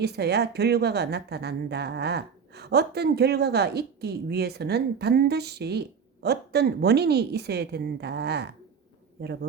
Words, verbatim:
있어야 결과가 나타난다. 어떤 결과가 있기 위해서는 반드시 어떤 원인이 있어야 된다. 여러분.